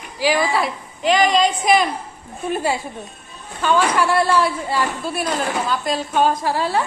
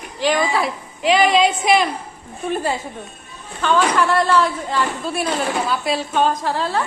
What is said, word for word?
এও তাই এও এই সেম তুলে দেয় শুধু খাওয়া সারা হলো দুদিন হলো এরকম আপেল খাওয়া সারা হলো